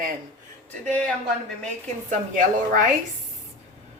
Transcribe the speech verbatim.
And today I'm going to be making some yellow rice